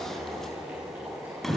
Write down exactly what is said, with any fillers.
(no speech)